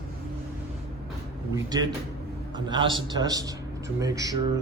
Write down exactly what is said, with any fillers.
We did an acid test to make sure